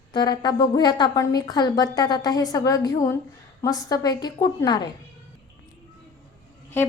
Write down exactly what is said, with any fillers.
तर आता बघूयात आपण, मी खलबत्त्यात आता हे सगळं घेऊन मस्तपैकी कुटणार आहे. हे